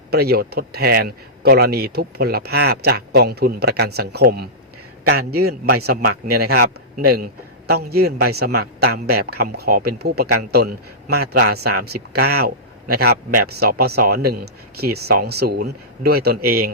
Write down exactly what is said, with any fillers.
ประโยชน์ทดแทนกรณีทุพพลภาพจากกองทุนประกันสังคมการยื่นใบสมัครเนี่ยนะครับ หนึ่ง. ต้องยื่นใบสมัครตามแบบคำขอเป็นผู้ประกันตนมาตราสามสิบเก้านะครับแบบสปส หนึ่ง สอง ศูนย์ ด้วยตนเอง